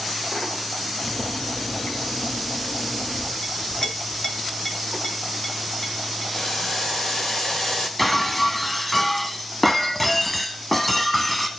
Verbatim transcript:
(no speech)